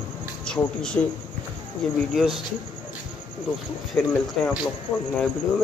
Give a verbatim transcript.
छोटी सी ये वीडियोस थी दोस्तों। फिर मिलते हैं आप लोग को नए वीडियो में।